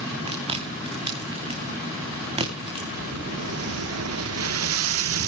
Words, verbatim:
(no speech)